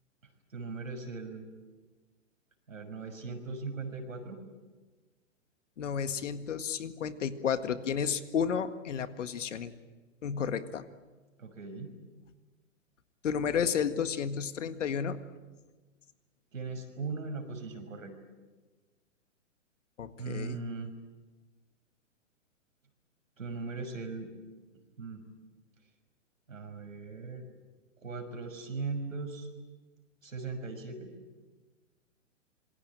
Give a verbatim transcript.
Tu número es el, a ver, novecientos cincuenta y cuatro. novecientos cincuenta y cuatro. Tienes uno en la posición incorrecta. Ok. Tu número es el doscientos treinta y uno. Tienes uno en la posición correcta. Ok. Mm. Tu número es el... Mm, a ver... cuatrocientos sesenta y siete.